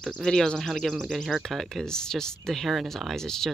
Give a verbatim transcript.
videos on how to give him a good haircut, because just the hair in his eyes is just